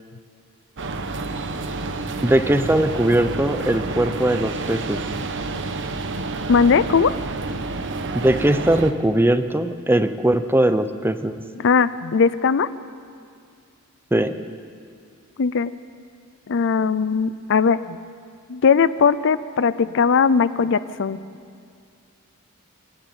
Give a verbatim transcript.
¿De qué está recubierto el cuerpo de los peces? ¿Mandé? ¿Cómo? ¿De qué está recubierto el cuerpo de los peces? Ah, ¿de escamas? Sí. Ok. Um, a ver, ¿qué deporte practicaba Michael Jackson?